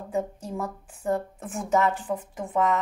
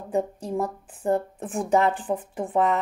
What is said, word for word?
да имат водач в това